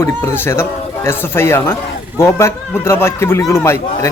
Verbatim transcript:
പ്രതിഷേധം. S F I ആണ് go back മുദ്രാവാക്യ വിളികളുമായി